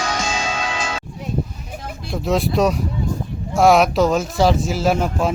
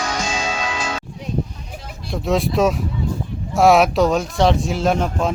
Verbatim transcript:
તો દોસ્તો આ હતો વલસાડ જિલ્લાના પાન